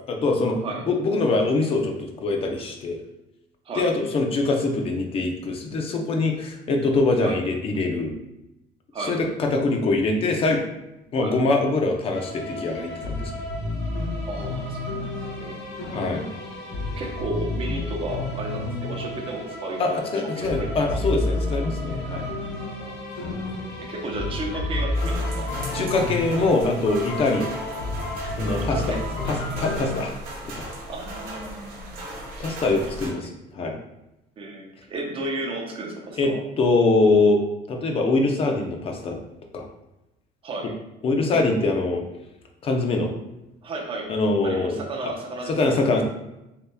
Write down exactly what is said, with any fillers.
あとはその、はい、僕の場合はお味噌をちょっと加えたりして、はい、であとその中華スープで煮ていく。でそこに、えっと、豆板醤入れ、入れる。はい、それで片栗粉を入れて、最後、まあ、ごま油を垂らして出来上がりって感じですね。ああ、そうなんですね。はい。結構みりんとかあれなんですね、和食でも使う。あ、使う、使う。あ、そうですね、使いますね。はい。結構じゃあ中華系が得意ですか？中華系も、あとイタリアンのパスタ、パスタ、パスタ。パスタをよく作ります。はい。え、どういうのを作るんですか？えっと、例えばオイルサーディンのパスタとか。はい。オイルサーディンってあの、缶詰の。はいはい。あの、魚、魚、魚、魚。